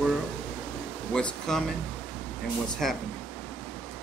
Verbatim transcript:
world, what's coming, and what's happening.